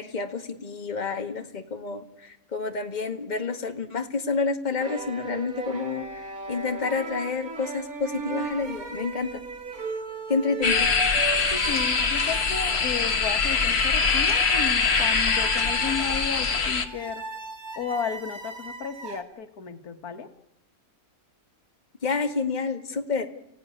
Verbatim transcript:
energía positiva y no sé, como, como también verlo sol- más que solo las palabras, sino realmente como intentar atraer cosas positivas a la vida. Me encanta. Qué entretenido. Sí, dice que eh, voy a hacer esta rutina y cuando tenga alguna duda de skincare o alguna otra cosa parecida te comento, ¿vale? Ya, genial, súper.